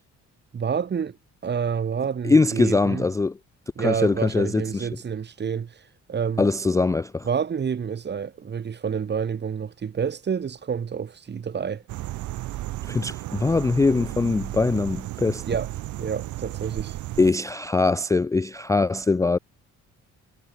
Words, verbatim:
Waden, äh, Waden Insgesamt, heben. also du kannst ja, Ja, du kannst ja wahrscheinlich im sitzen, stehen. Sitzen, im Stehen. Ähm, Alles zusammen einfach. Wadenheben ist ei- wirklich von den Beinübungen noch die beste. Das kommt auf die drei. Findest du Wadenheben von Beinen am besten? Ja, ja, tatsächlich. Ich hasse, ich hasse Waden.